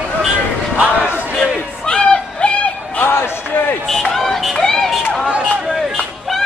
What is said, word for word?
Auschwitz! Auschwitz! Auschwitz! Auschwitz!